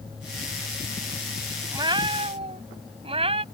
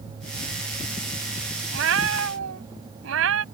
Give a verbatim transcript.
(no speech)